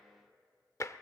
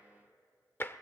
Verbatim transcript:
(no speech)